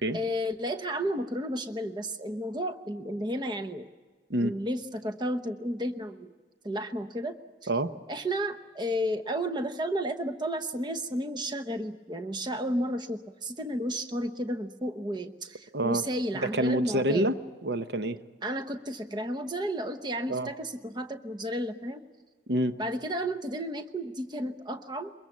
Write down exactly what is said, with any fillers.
اوكي. آه لقيتها عامله مكرونه بشاميل، بس الموضوع اللي هنا يعني امم ليه افتكرتها وانت بتقول دهنه في اللحمه وكده. اه احنا آه اول ما دخلنا لقيتها بتطلع الصينيه الصينيه وشها غريب، يعني وشها اول مره اشوفه، حسيت ان الوش طري كده من فوق و... اه وسايل ده عن كان غير المعتاد. موتزاريلا ولا كان ايه؟ انا كنت فاكراها موتزاريلا، قلت يعني اه افتكست وحطت موتزاريلا، فاهم؟ امم بعد كده اول ما ابتدينا ناكل دي كانت اطعم